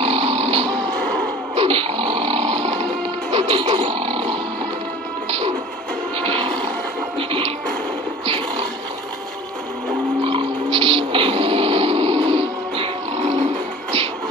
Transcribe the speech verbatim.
(no speech)